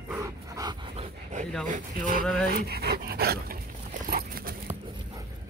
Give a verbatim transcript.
Đây đâu, kilo ra đây.